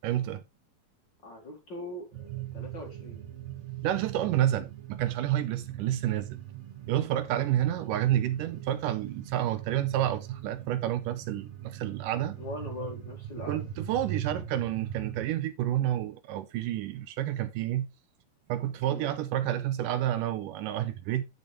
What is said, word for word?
امتى؟ اه شفته تلاتة وعشرين. لا انا شفته اول ما نزل، ما كانش عليه هايب لسه، كان لسه نازل. يوم اتفرجت عليه من هنا وعجبني جدا، اتفرجت على الساعه هو تقريبا سبع او تسع حلقات، اتفرجت عليهم في نفس ال... نفس القعده. وانا برضه نفس القعدة. كنت فاضي، مش عارف كانوا كان تقريبا في كورونا و... او في جي... مش فاكر كان في ايه. فكنت فاضي قعدت اتفرجت عليه في نفس القعده، انا وانا واهلي في البيت.